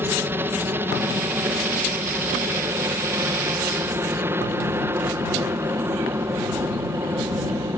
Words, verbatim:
(no speech)